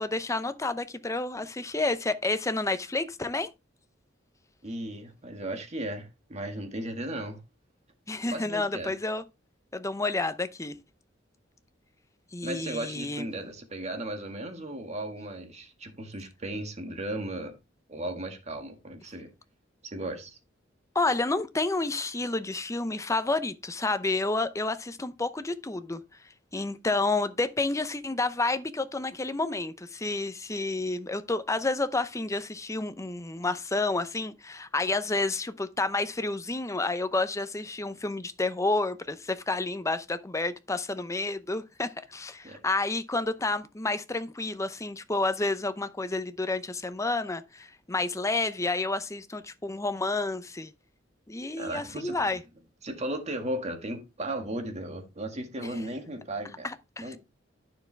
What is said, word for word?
Vou deixar anotado aqui pra eu assistir esse. Esse é no Netflix também? Ih, mas eu acho que é. Mas não tenho certeza não. Quase Não, depois certeza. eu, eu dou uma olhada aqui. Mas você gosta de E filme dessa pegada, mais ou menos, ou algo mais, tipo um suspense, um drama, ou algo mais calmo? Como é que você, você gosta? olha, não tem um estilo de filme favorito, sabe? Eu, eu assisto um pouco de tudo. Então, depende assim da vibe que eu tô naquele momento. Se, se eu tô, às vezes eu tô afim de assistir um- um- uma ação assim, aí às vezes, tipo, tá mais friozinho, aí eu gosto de assistir um filme de terror pra você ficar ali embaixo da coberta passando medo. É. Aí quando tá mais tranquilo assim, tipo, às vezes alguma coisa ali durante a semana, mais leve, aí eu assisto tipo um romance. E Caraca, assim você, vai. você falou terror, cara. Eu tenho pavor de terror. Não assisto terror nem que me pague, cara. Não.